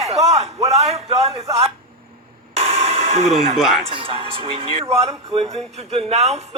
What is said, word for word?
Fine. What I have done is I... Look at them blacks. We knew Rodham Clinton to denounce the